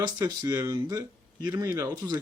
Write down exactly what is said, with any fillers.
Yaz tepsilerinde yirmi ila otuz